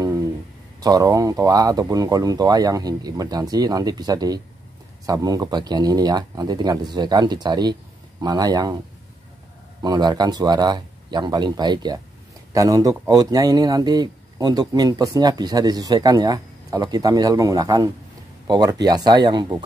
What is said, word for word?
corong toa ataupun kolom toa yang impedansi nanti bisa disambung ke bagian ini ya. Nanti tinggal disesuaikan, dicari mana yang mengeluarkan suara yang paling baik ya. Dan untuk outnya ini nanti untuk min plusnya bisa disesuaikan ya. Kalau kita misal menggunakan power biasa yang bukan